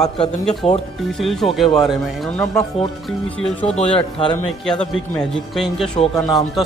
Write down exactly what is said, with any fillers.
बात करते हैं इनके फोर्थ टीवी सीरियल शो के बारे में। इन्होंने अपना फोर्थ टीवी सीरियल शो दो हज़ार अठारह में किया था बिग मैजिक पे। इनके शो का नाम था